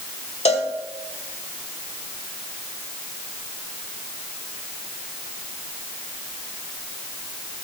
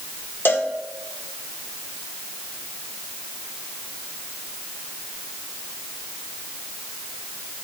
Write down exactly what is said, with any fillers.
(no speech)